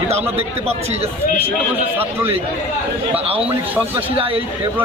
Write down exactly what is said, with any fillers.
কিন্তু আমরা দেখতে পাচ্ছি যে বিশেষ করে ছাত্রলীগ বা আওয়ামী লীগ সন্ত্রাসীরা এই ফেব্রুয়ারি